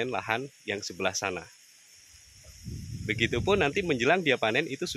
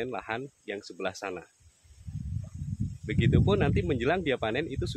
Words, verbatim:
lahan yang sebelah sana. Begitupun nanti menjelang dia panen itu